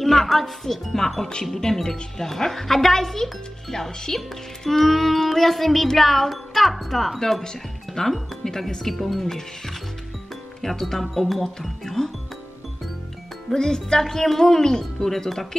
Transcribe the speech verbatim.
Má oči. Má oči, bude mi dočít tak. A další? Další. Mm, já jsem vybral toto. Dobře. Tam mi tak hezky pomůžeš. Já to tam obmotám, jo? Bude to taky mumí. Bude to taky?